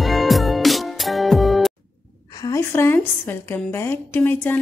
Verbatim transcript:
Hi friends, welcome back to my channel.